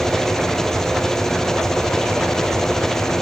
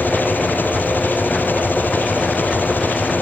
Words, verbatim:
(no speech)